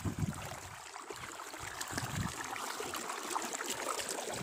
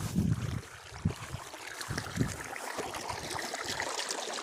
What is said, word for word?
(no speech)